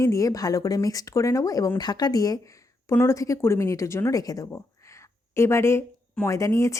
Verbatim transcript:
দিয়ে ভালো করে মিক্সড করে নেব এবং ঢাকা দিয়ে পনেরো থেকে কুড়ি মিনিটের জন্য রেখে দেবো। এবারে ময়দা নিয়েছি